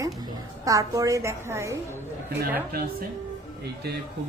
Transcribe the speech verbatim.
তারপরে দেখাই এটা একটা আছে, এইটা খুব